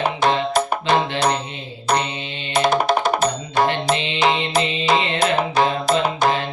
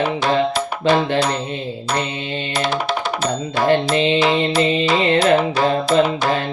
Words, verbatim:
ರಂಗ ಬಂದನೇನೆ ಬಂದನೇನೆ ರಂಗ ಬಂದನೆ